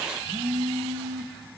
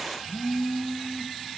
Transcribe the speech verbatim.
(no speech)